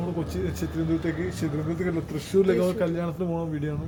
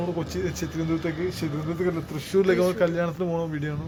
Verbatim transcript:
നമ്മൾ കൊച്ചി തിരുവനന്തപുരത്തേക്ക് തിരുവനന്തപുരത്തേക്ക് തൃശ്ശൂരിലേക്ക് നമ്മൾ കല്യാണത്തിന് പോകുന്ന വീഡിയോ ആണ്.